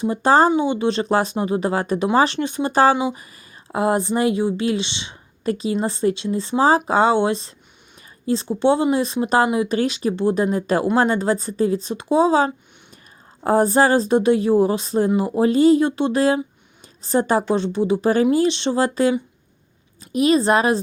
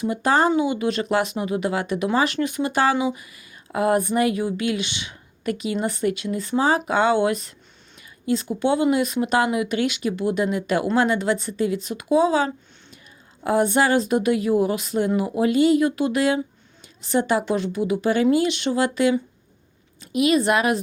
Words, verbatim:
сметану, дуже класно додавати домашню сметану, з нею більш такий насичений смак, а ось із купованою сметаною трішки буде не те. У мене двадцять відсотків. Зараз додаю рослинну олію туди, все також буду перемішувати. І зараз